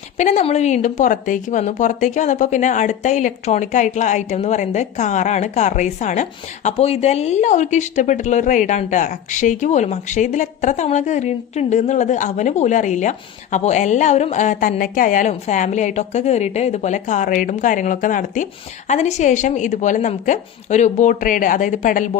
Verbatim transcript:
പിന്നെ നമ്മൾ വീണ്ടും പുറത്തേക്ക് വന്നു. പുറത്തേക്ക് വന്നപ്പോൾ പിന്നെ അടുത്ത ഇലക്ട്രോണിക് ആയിട്ടുള്ള ഐറ്റം എന്ന് പറയുന്നത് കാറാണ്, കാർ റേസ് ആണ്. അപ്പോൾ ഇതെല്ലാവർക്കും ഇഷ്ടപ്പെട്ടിട്ടുള്ള ഒരു റൈഡാണ് കേട്ടോ. അക്ഷയ്ക്ക് പോലും, അക്ഷയ് ഇതിൽ എത്ര തവണ കയറിയിട്ടുണ്ട് എന്നുള്ളത് അവന് പോലും അറിയില്ല. അപ്പോൾ എല്ലാവരും തന്നയ്ക്കായാലും ഫാമിലി ആയിട്ടൊക്കെ കയറിയിട്ട് ഇതുപോലെ കാർ റൈഡും കാര്യങ്ങളൊക്കെ നടത്തി. അതിനുശേഷം ഇതുപോലെ നമുക്ക് ഒരു ബോട്ട് റൈഡ്, അതായത് പെഡൽ ബോട്ട്